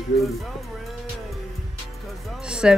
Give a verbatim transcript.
Seven.